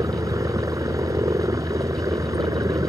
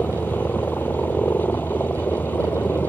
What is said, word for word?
(no speech)